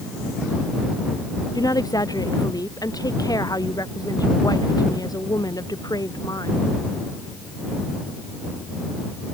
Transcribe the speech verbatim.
Do not exaggerate, Philippe, and take care how you represent your wife to me as a woman of depraved mind.